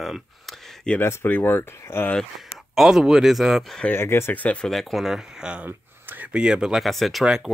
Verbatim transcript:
um, yeah, that's pretty work. Uh, all the wood is up, I guess, except for that corner. Um, but yeah, but like I said, track